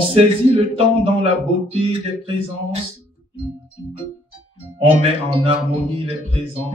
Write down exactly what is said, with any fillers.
On saisit le temps dans la beauté des présences. On met en harmonie les présences.